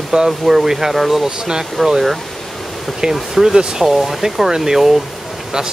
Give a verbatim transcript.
above where we had our little snack earlier. We came through this hole. I think we're in the old